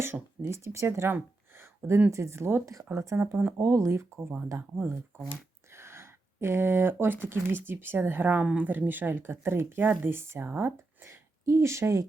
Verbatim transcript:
двісті п'ятдесят грам. одинадцять злотих, але це, напевно, оливкова. Да, оливкова. Е, ось такі двісті п'ятдесят грам вермішелька три п'ятдесят. І ще